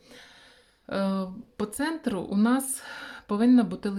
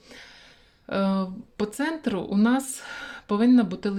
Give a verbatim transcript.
По центру у нас повинна бути